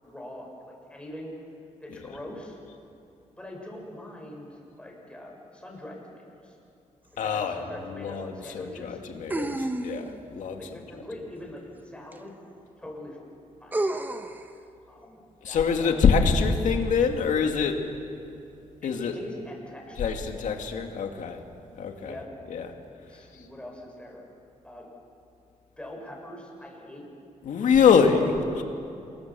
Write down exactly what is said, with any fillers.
raw, like anything that's gross. But I don't mind like uh, sun-dried tomatoes. Oh, I love sun-dried tomatoes. Yeah, love sun-dried. They're great, even like salad, totally fine. Um, so is it a texture thing then, or is it is it taste and texture? Taste and texture. Okay. Okay. Yeah. yeah. What else is there? Uh, bell peppers. I hate. Really?